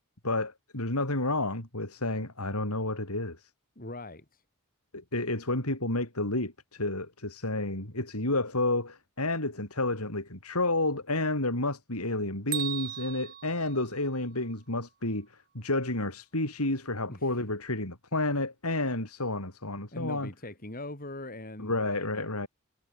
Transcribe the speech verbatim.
But there's nothing wrong with saying, I don't know what it is. Right. It, it's when people make the leap to to saying it's a U F O and it's intelligently controlled and there must be alien beings in it and those alien beings must be judging our species for how poorly we're treating the planet and so on and so on and And so they'll be on. taking over and Right, right, right.